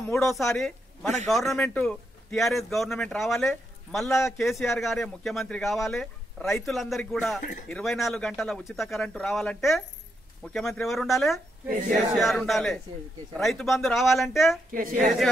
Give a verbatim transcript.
మూడోసారి మన government TRS government రావాలి, మళ్ళా కేసీఆర్ గారే ముఖ్యమంత్రి కావాలి, రైతులందరికీ కూడా ఇరవై నాలుగు గంటల ఉచిత కరెంటు రావాలంటే ముఖ్యమంత్రి ఎవరు ఉండాలి? కేసీఆర్ ఉండాలి. రైతు బంధు రావాలంటే